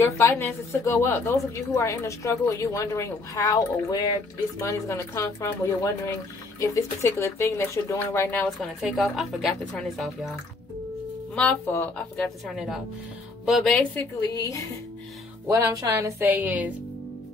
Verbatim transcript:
your finances to go up. Those of you who are in a struggle and you're wondering how or where this money is going to come from, or you're wondering if this particular thing that you're doing right now is going to take off. I forgot to turn this off, y'all. My fault. I forgot to turn it off. But basically, what I'm trying to say is,